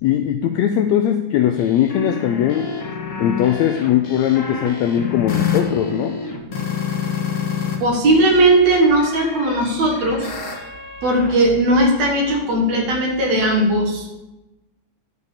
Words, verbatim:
¿Y, ¿Y tú crees entonces que los alienígenas también, entonces muy probablemente sean también como nosotros, ¿no? Posiblemente no sean como nosotros, porque no están hechos completamente de ambos.